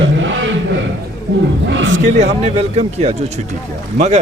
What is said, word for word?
उसके लिए हमने वेलकम किया जो छुट्टी किया, मगर